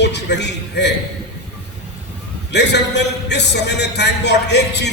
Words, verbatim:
सोच रही है। लेडीज एंड जेंटलमैन, इस समय में थैंक गॉड एक चीज